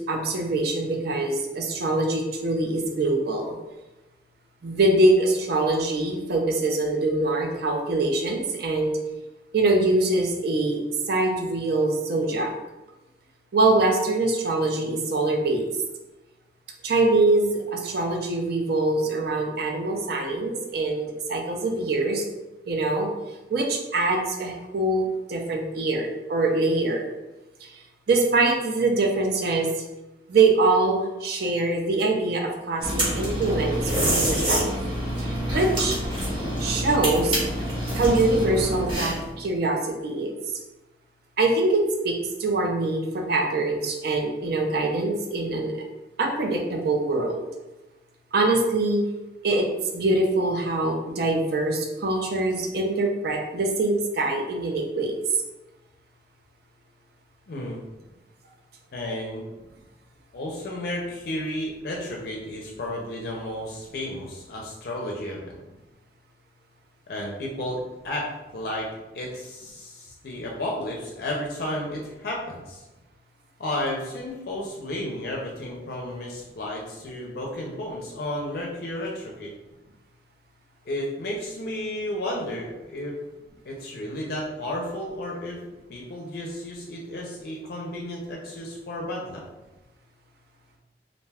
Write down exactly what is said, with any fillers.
observation because astrology truly is global. Vedic astrology focuses on lunar calculations and you know uses a sidereal zodiac, while Western astrology is solar based. Chinese astrology revolves around animal signs and cycles of years, you know, which adds a whole different year or layer. Despite the differences, they all share the idea of cosmic influence on human life, which shows how universal that curiosity is. I think it speaks to our need for patterns and you know guidance in an unpredictable world. Honestly, it's beautiful how diverse cultures interpret the same sky in unique ways. Mm. And also, Mercury retrograde is probably the most famous astrology event, and people act like it's the apocalypse every time it happens. I've seen posts blaming everything from missed flights to broken bones on Mercury retrograde. It makes me wonder if it's really that powerful or if people just use it as a convenient excuse for bad luck.